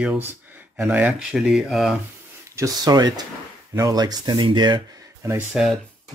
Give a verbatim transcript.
videos, and I actually uh, just saw it, you know, like standing there, and I said,